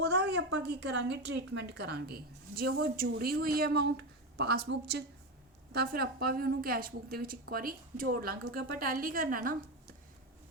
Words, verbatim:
ਉਹਦਾ ਵੀ ਆਪਾਂ ਕੀ ਕਰਾਂਗੇ ਟ੍ਰੀਟਮੈਂਟ ਕਰਾਂਗੇ। ਜੇ ਉਹ ਜੁੜੀ ਹੋਈ ਹੈ ਅਮਾਊਂਟ ਪਾਸਬੁੱਕ 'ਚ ਤਾਂ ਫਿਰ ਆਪਾਂ ਵੀ ਉਹਨੂੰ ਕੈਸ਼ ਬੁੱਕ ਦੇ ਵਿੱਚ ਇੱਕ ਵਾਰੀ ਜੋੜ ਲਾਂਗੇ, ਕਿਉਂਕਿ ਆਪਾਂ ਟੈਲੀ ਕਰਨਾ ਨਾ।